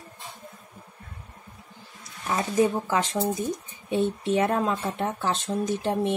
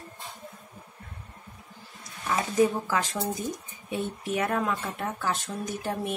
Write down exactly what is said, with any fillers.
আর দেব কাসুন্দি। এই পেয়ারা মাখাটা কাসুন্দিটা